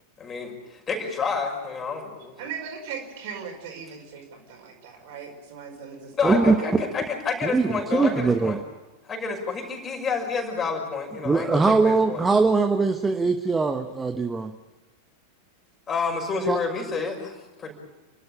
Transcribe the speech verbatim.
I mean, they could try, you know. I mean, but it takes camera to even say something like that, right? Somebody's gonna just. No, I get, I get, I get, I get his point, though. I get his point. I get his point. He, he, he has, he has a valid point, you know. How long, how long have I been saying A T R, uh, D-Ron? Um, as soon as you heard me say it.